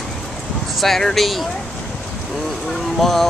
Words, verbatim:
Saturday,